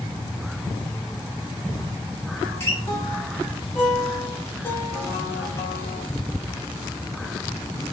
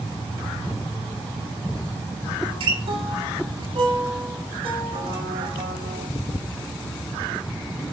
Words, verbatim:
(no speech)